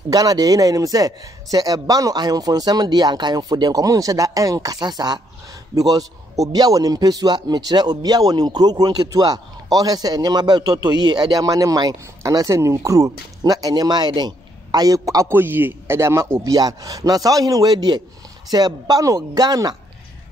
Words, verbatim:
Ghana de na enim say say e ba no ahemfo nsem de anka ahemfo de nkomo nse da enkasa saa because obia woni mpesua me kire obia woni nkrokro nketu a o he say enema ba toto yie e de ama ne man ana say nkro na enema aye den aye akoyie e de ama obia na saa ohene we de say ba no Ghana